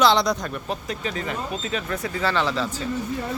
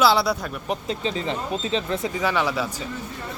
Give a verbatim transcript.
আলাদা থাকবে, প্রত্যেকটা ডিজাইন, প্রতিটা ড্রেসের ডিজাইন আলাদা আছে।